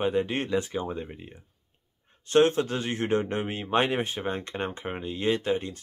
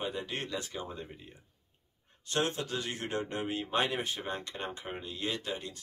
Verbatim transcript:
further ado, let's get on with the video. So for those of you who don't know me, my name is Shivank and I'm currently year thirteen